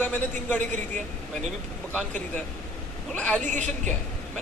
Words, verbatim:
मैंने तीन गाड़ी खरीदी है, मैंने भी मकान खरीदा है। मतलब एलिगेशन क्या है?